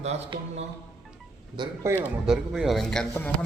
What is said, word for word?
దాచుకుంటున్నావు? దొరికిపోయావు నువ్వు, దొరికిపోయావు. ఇంకెంత మొహం